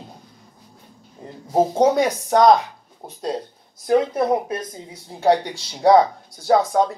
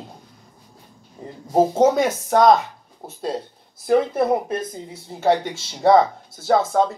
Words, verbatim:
Vou começar os testes. Se eu interromper esse serviço e vir cá e ter que xingar, vocês já sabem